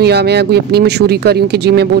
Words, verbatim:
या मैं कोई अपनी मशहूरी कर रही हूँ कि जी मैं बहुत